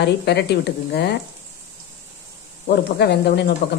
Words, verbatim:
மாதிரி பெரட்டி விட்டுக்குங்க. ஒரு பக்கம் வெந்தவுடனே இன்னொரு பக்கம்